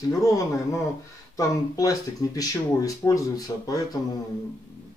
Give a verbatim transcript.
никелированные, но там пластик не пищевой используется, поэтому